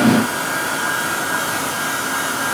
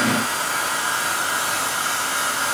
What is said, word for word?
(no speech)